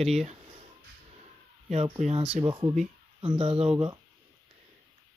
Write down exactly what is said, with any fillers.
करिए, ये आपको यहाँ से बखूबी अंदाज़ा होगा